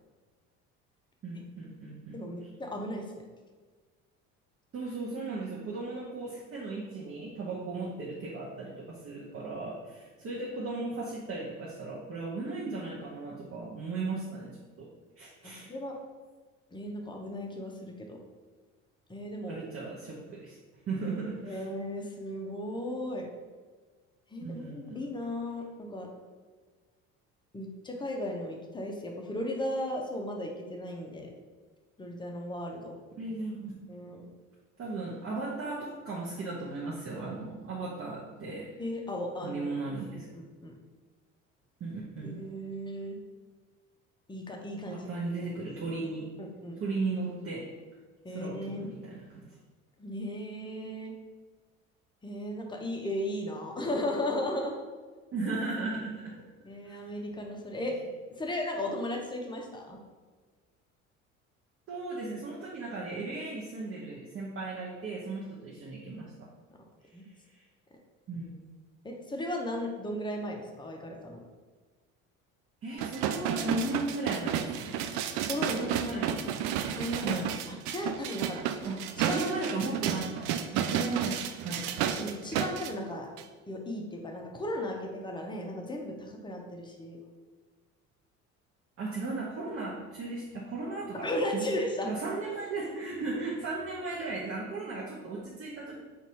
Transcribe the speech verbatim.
うんうんうんうん。でもめっちゃ危ないですね。そうそうそうなんですよ。子供のこう背の位置にタバコを持ってる手があったりとかするから、それで子供が走ったりとかしたら、これ危ないんじゃないかなとか思いましたね、ちょっと。それは、えーなんか危ない気はするけど。えーでも、カルチャーショックでした。えー、すごい。えーうんうでもいいんなぁ。なんか、めっちゃ海外の行きたいっす。やっぱフロリダ、そう、まだ行けてないんで、フロリダのワールド。これでうん。多分、アバターとかも好きだと思いますよ。あの、アバターってえーあ、おあの、乗り物あるんですけど。うんうんうんうえん。ー、いいか、いい感じの。アバターに出てくる鳥に、うんうん。鳥に乗ってえ空を飛ぶー、みたいな感じ。ねえ、えー、なんかいい、えーいいな。えー、アメリカのそれ、え、それなんかお友達と行きました？そうですね。その時なんかね、エルエー に住んでる先輩がいて、その人と一緒に行きました。あ、いいですね。うん。え、それはなん、どんぐらい前ですか行かれたの？えーそれはにねんぐらい前ですね。それはにねんまえ。えー、あ、じゃあ多分なんか、あ、そんな前かもっと前か。いちねんまえ。はい。一番多分なんか、いいいっていうか、なんかコロナ明けてからね、なんか全部高くなってるし、あ、違うな。コロナ中でした。コロナ後か。コロナ中でした。でもさんねんまえです。さんねんまえぐらいです。あのコロナがちょっと落ち着いた時